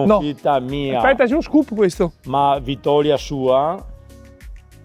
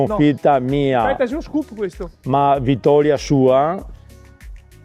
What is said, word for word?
No. Fitta mia. Aspetta, c'è uno scoop questo. Ma vittoria sua.